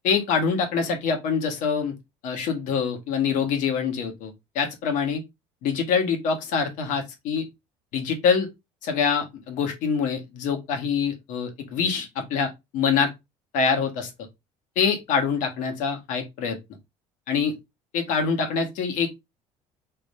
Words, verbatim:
ते काढून टाकण्यासाठी आपण जसं अ, शुद्ध किंवा निरोगी जेवण जेवतो, त्याचप्रमाणे डिजिटल डिटॉक्सचा अर्थ हाच, की डिजिटल सगळ्या गोष्टींमुळे जो काही अ, एक विष आपल्या मनात तयार होत असतं, ते काढून टाकण्याचा हा एक प्रयत्न आणि ते काढून टाकण्याची एक